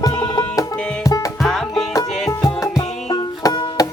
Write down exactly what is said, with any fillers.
(no speech)